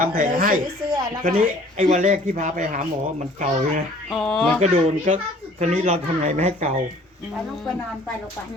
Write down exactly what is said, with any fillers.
ทำแผลให้ตอนนี้ไอ้วันแรกที่พาไปหาหมอมันเกาใช่ไหมมันก็โดนก็ตอนนี้เราทำไงไม่ให้เกาไปลูกไปนอนไปลูกไป